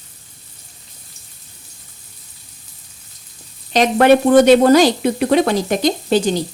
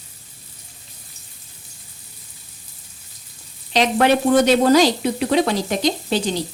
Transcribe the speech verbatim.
একবারে পুরো দেব না, একটু একটু করে পনিরটাকে ভেজে নিচ্ছি।